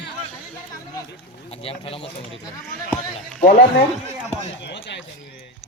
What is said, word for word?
bowler ने